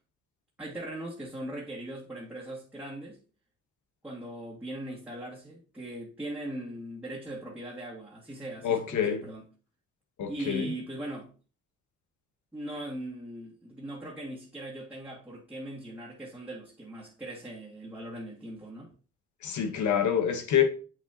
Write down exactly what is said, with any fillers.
Hay terrenos que son requeridos por empresas grandes cuando vienen a instalarse, que tienen derecho de propiedad de agua, así sea, así se Ok, pronuncia, perdón. ok. Y pues bueno, no, no creo que ni siquiera yo tenga por qué mencionar que son de los que más crece el valor en el tiempo, ¿no? Sí, claro. Es que